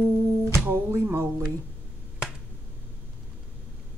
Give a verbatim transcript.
Holy moly.